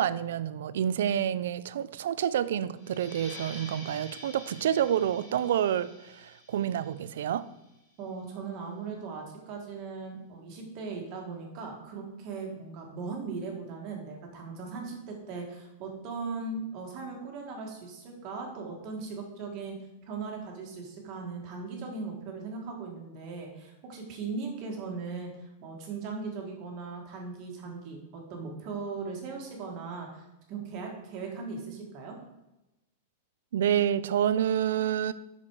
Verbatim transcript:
아니면 뭐 인생의 청, 총체적인 것들에 대해서인 건가요? 조금 더 구체적으로 어떤 걸 고민하고 계세요? 어, 저는 아무래도 아직까지는 어, 이십 대에 있다 보니까 그렇게 뭔가 먼 미래보다는 내가 당장 삼십 대 때 어떤 어, 삶을 꾸려나갈 수 있을까? 또 어떤 직업적인 변화를 가질 수 있을까 하는 단기적인 목표를 생각하고 있는데 혹시 비님께서는 어, 중장기적이거나 단기, 장기 어떤 목표를 세우시거나 계획, 계획한 게 있으실까요? 네, 저는